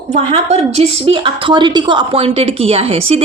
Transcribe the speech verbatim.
वहां पर जिस भी अथॉरिटी को अपॉइंटेड किया है, सीधे